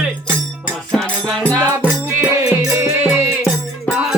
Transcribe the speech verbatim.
(no speech)